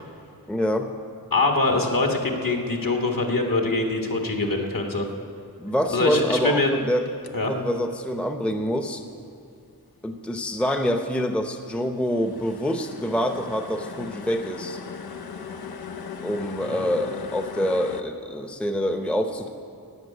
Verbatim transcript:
Ja. Aber es Leute gibt, gegen die Jogo verlieren würde, gegen die Toji gewinnen könnte. Was also ich, man ich aber auch in der ja. Konversation anbringen muss, und es sagen ja viele, dass Jogo bewusst gewartet hat, dass Toji weg ist, um äh, auf der Szene da irgendwie aufzutreten.